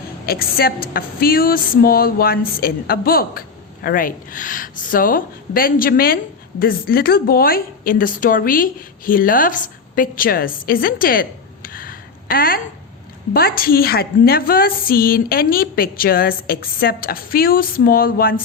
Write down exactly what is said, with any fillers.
except a few small ones in a book. All right. So, Benjamin, this little boy in the story, he loves pictures, isn't it? And but he had never seen any pictures except a few small ones